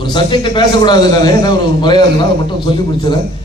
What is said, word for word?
ஒரு சப்ஜெக்ட் பேசக்கூடாது, நான் ஒரு முறையாக இருக்குன்னா அதை மட்டும் சொல்லி முடிச்சிடறேன்.